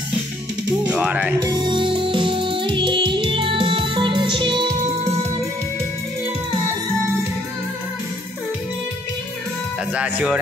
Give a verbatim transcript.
Rồi đây. Thật ra chưa